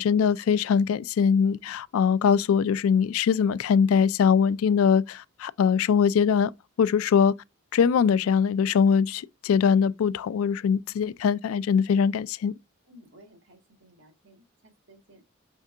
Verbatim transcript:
真的非常感谢你，呃，告诉我就是你是怎么看待像稳定的，呃，生活阶段，或者说追梦的这样的一个生活区阶段的不同，或者说你自己的看法，真的非常感谢你。嗯，我也很开心跟你聊天，下次再见。